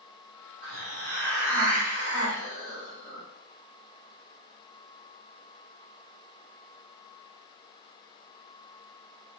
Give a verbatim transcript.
(no speech)